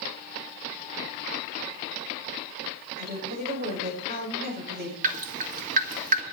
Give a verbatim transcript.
I don't believe a word of it. I'll never believe it.